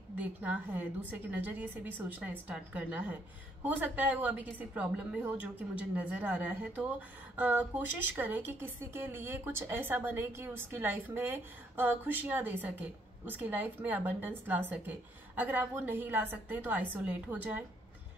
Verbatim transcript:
देखना है, दूसरे के नजरिए से भी सोचना स्टार्ट करना है। हो सकता है वो अभी किसी प्रॉब्लम में हो जो कि मुझे नजर आ रहा है, तो आ, कोशिश करें कि किसी के लिए कुछ ऐसा बने कि उसकी लाइफ में खुशियां दे सके, उसकी लाइफ में अबंडेंस ला सके। अगर आप वो नहीं ला सकते तो आइसोलेट हो जाए,